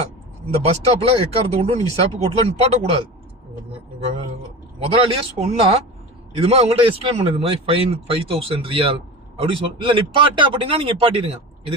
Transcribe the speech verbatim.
இந்த பஸ் ஸ்டாப்ல எக்காரத்தை கொண்டு நீங்க சேப்பக்கோட்டில் நிப்பாட்டக்கூடாது. முதலாளியே சொன்னா இது மாதிரி உங்கள்கிட்ட எக்ஸ்பிளைன் பண்ணது மாதிரி ஃபைன் ஃபைவ் தௌசண்ட் ரியால் அப்படி சொல் இல்லை நிப்பாட்ட அப்படின்னா நீங்க நிப்பாட்டிடுங்க.